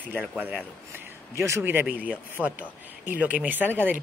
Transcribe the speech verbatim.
fila al cuadrado. Yo subiré vídeos, fotos y lo que me salga del